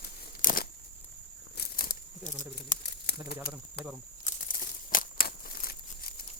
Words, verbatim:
Oke, aku nanti bisa. Nanti bisa datang. Baik, Om.